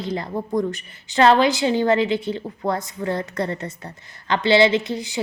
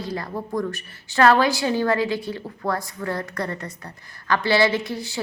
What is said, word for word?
महिला व पुरुष श्रावण शनिवारी देखील उपवास व्रत करत असतात. आपल्याला देखील